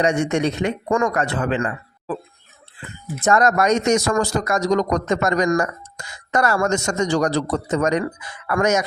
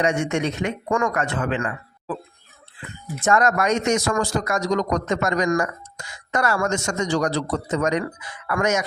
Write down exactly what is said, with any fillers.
ইংরাজিতে লিখলে কোনো কাজ হবে না। যারা বাড়িতে এই সমস্ত কাজগুলো করতে পারবেন না তারা আমাদের সাথে যোগাযোগ করতে পারেন। আমরা